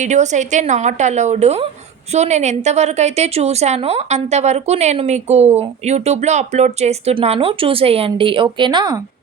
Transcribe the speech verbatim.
Videos అయితే not allowed. So నేను ఎంతవరకు అయితే చూసానో అంతవరకు నేను మీకు యూట్యూబ్లో అప్లోడ్ చేస్తున్నాను, చూసేయండి. ఓకేనా.